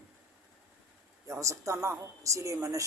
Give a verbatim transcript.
या हो सकता ना हो, इसीलिए मैंने